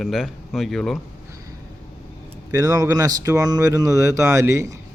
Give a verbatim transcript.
നോക്കിയോളൂ. പിന്നെ നമുക്ക് next one വരുന്നത് താലി